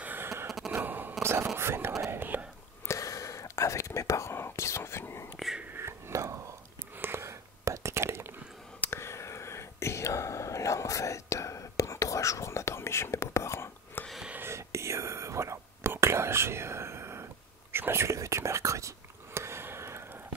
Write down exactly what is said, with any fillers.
Nous avons fait Noël avec mes parents qui sont venus du Nord, Pas-de-Calais. Et euh, là en fait, euh, pendant trois jours on a dormi chez mes beaux-parents. Et euh, voilà, donc là j'ai, euh, je me suis levé du mercredi.